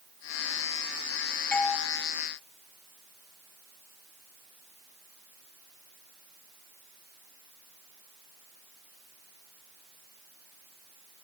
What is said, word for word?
(no speech)